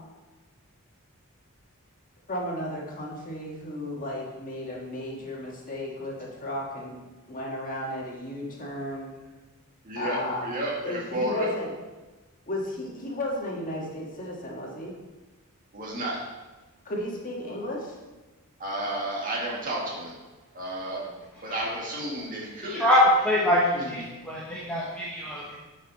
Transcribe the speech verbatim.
from another country who like made a major mistake with a truck and went around at a U-turn. Yeah, um, yeah, in Florida. Was he, he wasn't a United States citizen, was he? Was not. Could he speak English? Uh, I never talked to him, uh, but I would assume that he could. Probably like he, but they got video of